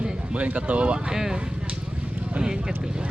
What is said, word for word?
บ่เห็นกระโตวะเออบ่เห็นกระโต